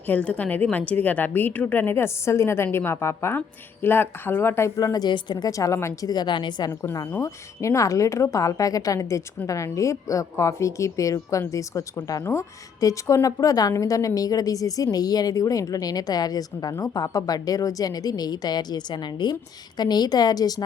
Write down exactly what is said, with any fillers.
హెల్త్కి అనేది మంచిది కదా. బీట్రూట్ అనేది అస్సలు తినదండి మా పాప. ఇలా హల్వా టైప్లో చేస్తే కనుక చాలా మంచిది కదా అనేసి అనుకున్నాను. నేను అర లీటరు పాల ప్యాకెట్ అనేది తెచ్చుకుంటానండి. కాఫీకి పెరుగు అని తీసుకొచ్చుకుంటాను. తెచ్చుకున్నప్పుడు దాని మీద మీగడ తీసేసి నెయ్యి అనేది కూడా ఇంట్లో నేనే తయారు చేసుకుంటాను. పాప బర్త్డే రోజు అనేది నెయ్యి తయారు చేశానండి. ఇంకా నెయ్యి తయారు చేసిన